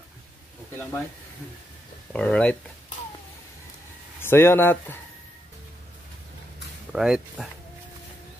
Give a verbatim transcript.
Okay lang ba? Alright. So yun at right.